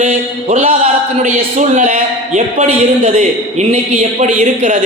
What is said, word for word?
பொருளாதாரத்தினுடைய சூழ்நிலை எப்படி இருந்தது, இன்னைக்கு எப்படி இருக்கிறது?